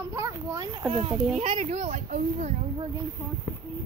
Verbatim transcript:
On part one, um, we had to do it like over and over again constantly.